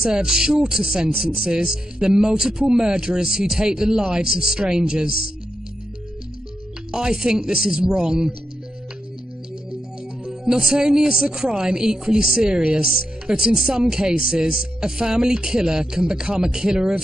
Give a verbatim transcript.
serve shorter sentences than multiple murderers who take the lives of strangers. I think this is wrong. Not only is the crime equally serious, but in some cases, a family killer can become a killer of